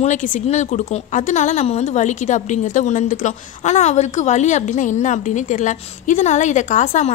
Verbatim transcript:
மூளைக்கு சிக்னல் கொடுக்கும். அதனால நம்ம வந்து வலிக்குது அப்படிங்கிறத உணர்ந்துக்கிறோம். ஆனால் அவருக்கு வலி அப்படின்னா என்ன அப்படின்னு தெரியல. இதனால இதை காசாக